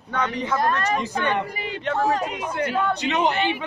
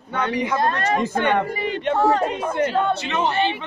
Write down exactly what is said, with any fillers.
Nah, but you haven't mentioned it. You haven't mentioned it. Do you know what? Even